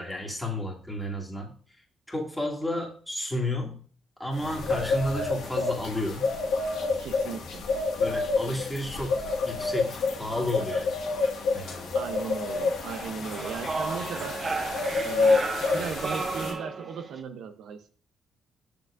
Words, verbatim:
Yani İstanbul hakkında en azından. Çok fazla sunuyor ama karşılığında da çok fazla alıyor. Kesinlikle. Böyle alışveriş çok yüksek, pahalı oluyor. Aynen öyle. Aynen öyle. Yani sen ne kadar e, biraz daha istediğin dersen o da senden biraz daha istiyor.